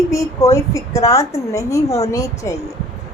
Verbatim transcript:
भी कोई फिक्रात नहीं होनी चाहिए।